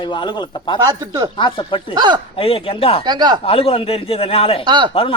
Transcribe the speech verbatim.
அலுகுலத்தை பார்த்துட்டு ஆசைப்பட்டு ஐயா கங்கா கங்கா அலுகுலம் தெரிஞ்சதுனால